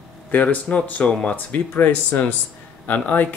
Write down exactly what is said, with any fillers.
there is not so much vibrations, and I